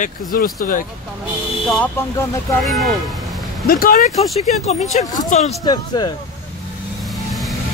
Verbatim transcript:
Զրուստվեք։ Դա ապանգա նկարի նոր։ Նկարի քաշիկի եկո, ինչ եք խծանով ստեղծե։